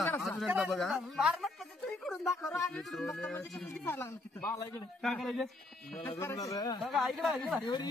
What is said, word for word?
बघा